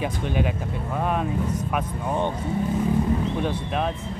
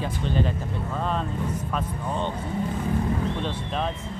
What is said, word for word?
as coisas legais de Itaperuá, né? Espaços novos, né? Curiosidades.